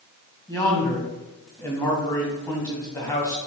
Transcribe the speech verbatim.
Yonder, and Marguerite pointed to the house